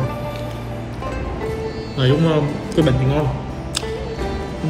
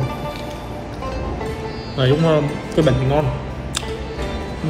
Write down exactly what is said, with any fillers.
Nói chung là cái bánh thì ngon.